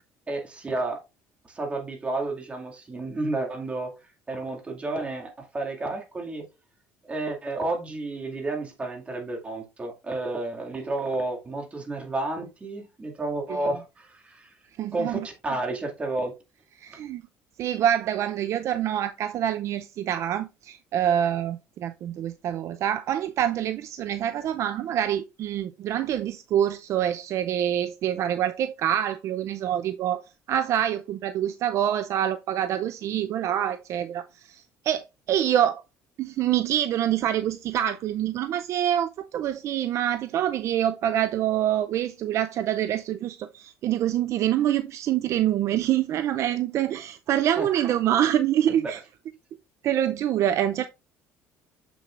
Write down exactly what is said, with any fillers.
e sia stato abituato, diciamo, sin da quando ero molto giovane a fare calcoli, eh, oggi l'idea mi spaventerebbe molto. Eh, li trovo molto snervanti, li Mhm. trovo Esatto. confusionari certe volte. Sì, guarda, quando io torno a casa dall'università, eh, ti racconto questa cosa, ogni tanto le persone, sai cosa fanno? Magari mh, durante il discorso esce che si deve fare qualche calcolo, che ne so, tipo, ah sai, ho comprato questa cosa, l'ho pagata così, colà, eccetera. E, e io mi chiedono di fare questi calcoli, mi dicono, ma se ho fatto così, ma ti trovi che ho pagato questo, quella ci ha dato il resto giusto? Io dico, sentite, non voglio più sentire i numeri, veramente. Parliamone domani. Beh, Te lo giuro. E a un cer-